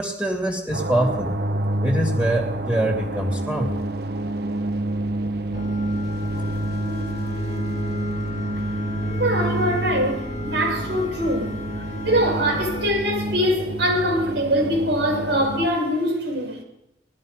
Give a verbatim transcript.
Stillness is powerful. It is where clarity comes from. Yeah, you are right. That's so true. You know, uh, stillness feels uncomfortable because uh, we are used to moving.